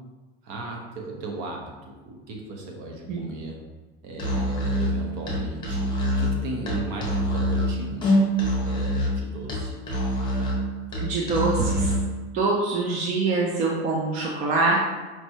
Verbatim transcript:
Ah, teu teu hábito, o que que você gosta de E comer, eh, eventualmente? O que que tem mais na tua rotina, eh, de doce? De doces, todos os dias eu como chocolate.